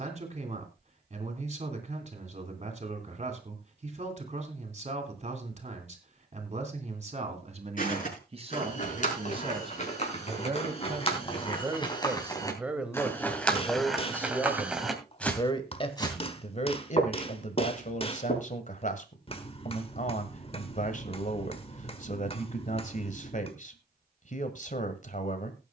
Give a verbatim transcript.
Sancho came up, and when he saw the countenance of the bachelor Carrasco, he fell to crossing himself a thousand times, and blessing himself as many times. He saw his himself the very countenance, the very face, the very look, the very physiognomy, the very effigy, the very image of the bachelor Samson Carrasco, coming on and visor lowered, so that he could not see his face. He observed, however,